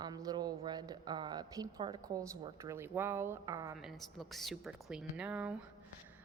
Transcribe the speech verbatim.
um, little red uh, paint particles worked really well, um, and it looks super clean now.